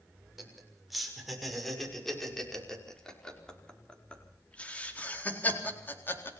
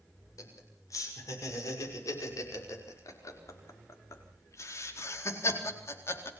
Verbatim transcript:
(no speech)